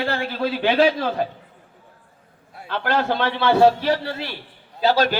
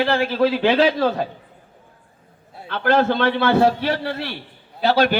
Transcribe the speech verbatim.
કોઈ ભેગા જ ન થાય. આપણા સમાજમાં શક્ય જ નથી કે કોઈ